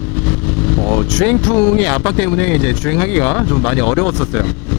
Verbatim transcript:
어, 주행풍의 압박 때문에 이제 주행하기가 좀 많이 어려웠었어요.